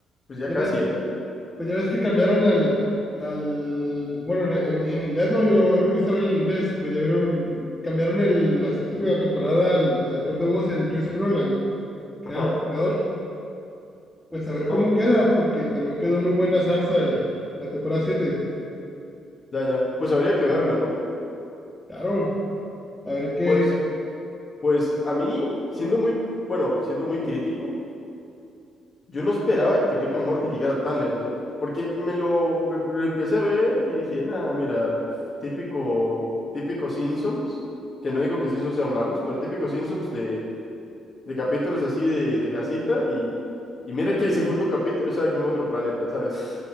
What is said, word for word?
Pues ya casi. Pues ya ves que cambiaron al, al bueno, en, en inglés no, yo creo que estaba en inglés, pero ya vieron, cambiaron el, la séptima temporada al, al actor de voz en Chris Brolin, que era el Ajá. jugador. Pues a ver cómo queda, porque también quedó muy buena salsa la temporada siete. Ya, ya. Pues habría que verla, ¿no? Claro. A ver Pues, qué. pues a mí, siendo muy, bueno, siendo muy crítico, yo no esperaba que Rick and Morty llegara tan lejos. Porque me lo, me- lo empecé a ver y dije, ah, mira, típico, típico Simpsons, que no digo que Simpsons sean malos, pero típico Simpsons de, de capítulos así de, de casita y, y mira que el segundo capítulo sale con otro planeta, ¿sabes?